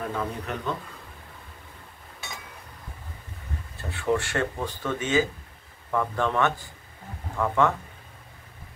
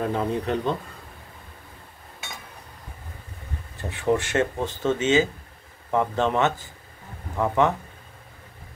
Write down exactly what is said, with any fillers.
নামিয়ে ফেলব। আচ্ছা, সর্ষে পোস্ত দিয়ে পাবদা মাছ ভাপা